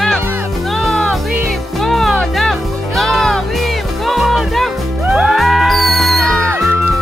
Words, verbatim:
Новым годом! Новым годом!